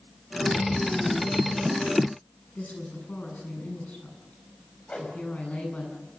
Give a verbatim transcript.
This was the forest near Ingolstadt. So here I lay by the